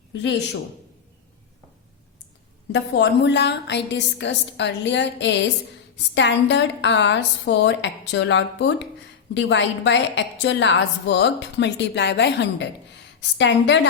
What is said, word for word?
ratio. The formula I discussed earlier is standard hours for actual output divide by actual hours worked multiply by one hundred. Standard